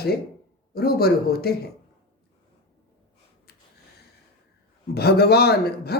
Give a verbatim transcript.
से रूबरू होते हैं। भगवान भक्त